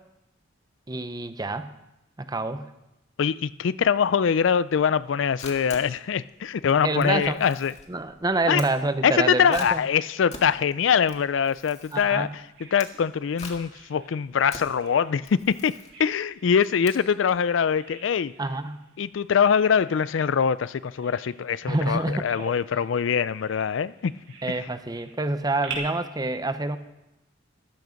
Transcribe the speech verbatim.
y ya, acabo. Oye, ¿y qué trabajo de grado te van a poner a hacer? Te van a El poner brazo. a hacer. No, no, no, el brazo, Eso, literal, te el tra- ah, brazo. eso está genial, en verdad. O sea, tú estás, Ajá. tú estás construyendo un fucking brazo robot. Y ese, y ese es tu trabajo de grado. De que, hey, Ajá. y tu trabajo de grado y tú le enseñas el robot así con su bracito. Ese es mi trabajo de grado. Muy, pero muy bien, en verdad, ¿eh? Es así, pues, o sea, digamos que hacer un